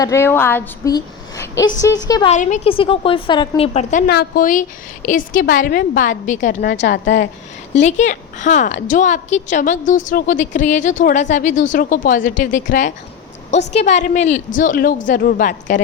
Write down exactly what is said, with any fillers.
कर रहे हो आज भी, इस चीज़ के बारे में किसी को कोई फ़र्क नहीं पड़ता, ना कोई इसके बारे में बात भी करना चाहता है। लेकिन हाँ, जो आपकी चमक दूसरों को दिख रही है, जो थोड़ा सा भी दूसरों को पॉजिटिव दिख रहा है, उसके बारे में जो लोग ज़रूर बात करें।